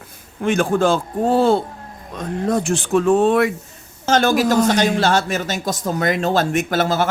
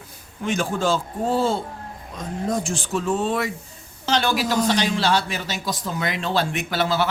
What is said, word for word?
Uy, dako-dako. Ala, Diyos ko Lord. Hello, gitong sa kayong lahat. Meron tayong customer, no? One week pa lang mga